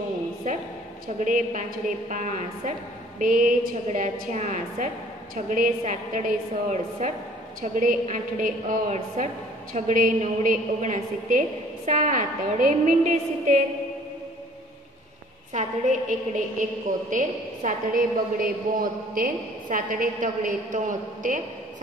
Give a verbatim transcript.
ચોસઠ, છગડે પાંચડે પાસઠ, બે છગડા છ્યાસઠ, છગડે સાતડે સડસઠ, છગડે આઠડે અડસઠ, છગડે નવડે ઓગણસિત્તેર, સાતડે મીંડે સિત્તેર, સાતડે એકડે એકોતેર, સાતડે બગડે બોતેર, સાતડે તગડે તોતેર,